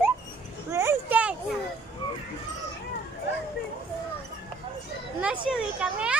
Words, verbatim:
Masih ikannya?